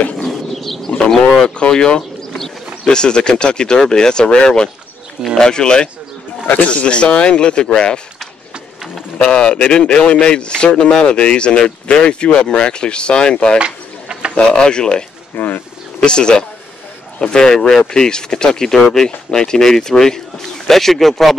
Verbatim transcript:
Amora Koyo. This is the Kentucky Derby. That's a rare one. Yeah. Ajule. This is the signed lithograph. Uh, they didn't. They only made a certain amount of these, and there very few of them are actually signed by uh, Ajule. Right. This is a a very rare piece. Kentucky Derby, nineteen eighty-three. That should go probably.